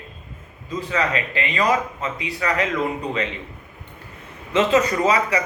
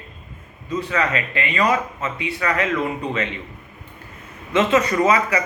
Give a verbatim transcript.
दूसरा है टेन्योर और तीसरा है लोन टू वैल्यू। दोस्तों शुरुआत करते